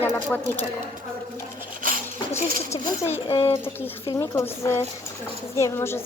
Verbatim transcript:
na płatniczek. Jeśli chcecie więcej y, takich filmików z, z, nie wiem, może z